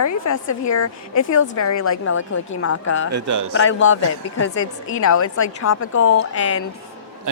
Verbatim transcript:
Very festive here. It feels very like Mele Kalikimaka. It does. But I love it because it's, you know, it's like tropical and